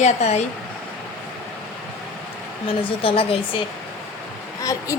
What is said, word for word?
তাই মানে জুতা লাগাইছে আর